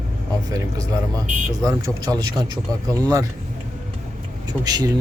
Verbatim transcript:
Aferin kızlarıma. Kızlarım çok çalışkan, çok akıllılar. Çok şirin.